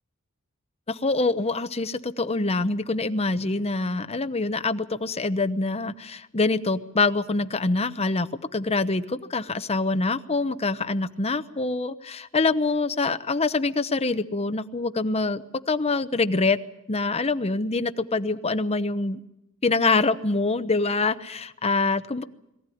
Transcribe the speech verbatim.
Naku, oo. Actually, sa totoo lang hindi ko na-imagine na, alam mo 'yun, naabot ako sa edad na ganito bago ako nagkaanak. Akala ko pagka-graduate ko magkakaasawa na ako, magkakaanak na ako. Alam mo sa ang sasabihin ko sa sarili ko, "Naku, wag kang mag wag kang mag-regret na alam mo 'yun, hindi natupad yung kung ano man yung pinangarap mo." 'Di ba? At kumba